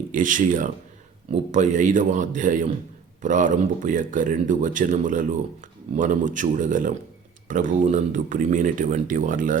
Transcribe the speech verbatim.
యెషయా ముప్పై ఐదవ అధ్యాయం ప్రారంభపు యొక్క రెండు వచనములలో మనము చూడగలం. ప్రభువునందు ప్రియమైనటువంటి వాళ్ళారా,